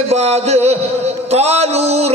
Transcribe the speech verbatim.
बाद कालू